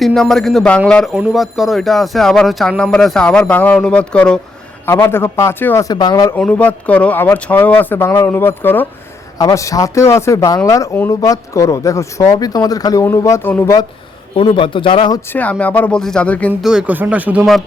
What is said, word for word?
তিন নম্বরে কিন্তু বাংলার অনুবাদ করো এটা আছে, আবার চার নম্বরে আছে আবার বাংলার অনুবাদ করো, আবার দেখো পাঁচেও আছে বাংলার অনুবাদ করো, আবার ছয়েও আছে বাংলার অনুবাদ করো, আবার সাতেও আছে বাংলার অনুবাদ করো। দেখো সবই তোমাদের খালি অনুবাদ অনুবাদ অনুবাদ। তো যারা হচ্ছে আমি আবার বলছি যাদের কিন্তু এই কোশ্চেনটা শুধুমাত্র